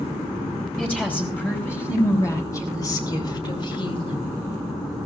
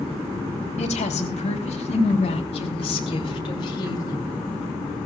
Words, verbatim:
It has a perfectly miraculous gift of healing.